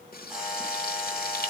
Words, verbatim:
(no speech)